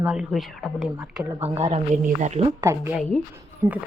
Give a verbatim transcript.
నాలుగు విజయవాడ మార్కెట్లో బంగారం వెండి ధరలు తగ్గాయి. ఇంత